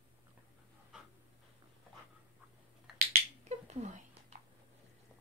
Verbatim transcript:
Good boy.